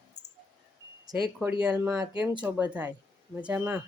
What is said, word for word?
જય ખોડિયાલમાં, કેમ છો બધાય? મજામાં?